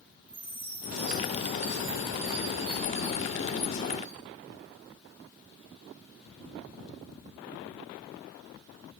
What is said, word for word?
(no speech)